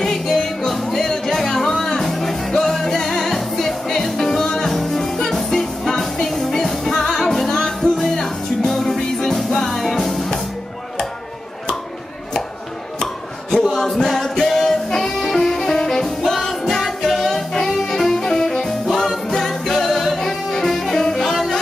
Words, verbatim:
Was not good, was not good, was not good.